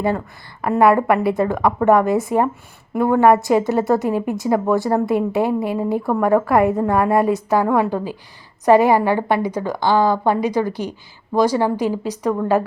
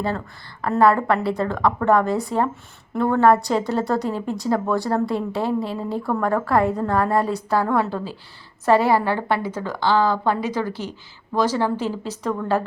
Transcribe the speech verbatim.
అన్నాడు పండితుడు. అప్పుడు ఆ వేశ్య, నువ్వు నా చేతులతో తినిపించిన భోజనం తింటే నేను నీకు మరొక ఐదు నాణ్యాలు ఇస్తాను అంటుంది. సరే అన్నాడు పండితుడు. ఆ పండితుడికి భోజనం తినిపిస్తూ ఉండగా